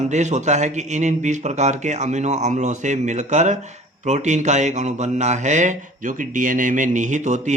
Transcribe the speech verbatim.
संदेश होता है कि इन इन बीस प्रकार के अमीनो अम्लों से मिलकर प्रोटीन का एक अणु बनना है जो कि डीएनए में निहित होती है।